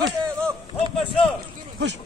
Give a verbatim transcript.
Push.